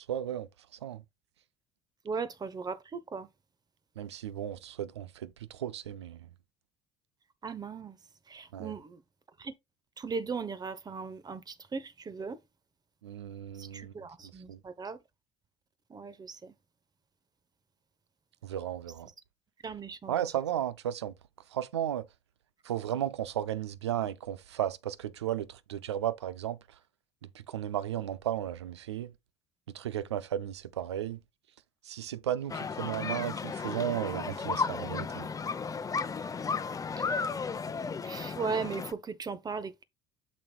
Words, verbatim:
Soit, ouais, on peut faire ça, hein. Ouais, trois jours après, quoi. Même si, bon, on souhaite, on fait plus trop, tu sais, mais. Ah mince. Ouais. On- Après, tous les deux, on ira faire un, un petit truc, si tu veux. Si tu Hmm, veux, hein, de sinon c'est fou. pas grave. Ouais, je sais. On verra, on verra. C'est super méchant de Ouais, ça dire va, ça. hein, tu vois, si on... franchement, euh, il faut vraiment qu'on s'organise bien et qu'on fasse. Parce que tu vois, le truc de Djerba, par exemple, depuis qu'on est mariés, on en parle, on l'a jamais fait. Le truc avec ma famille, c'est pareil. Si c'est pas nous qui le prenons en main et qui le faisons, il n'y a rien qui va se faire en vérité. Ouais, mais il faut que tu en parles et que